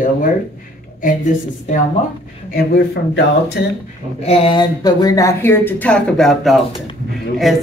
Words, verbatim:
Dillard, and this is Thelma, and we're from Dalton, okay. and but we're not here to talk about Dalton. Okay. As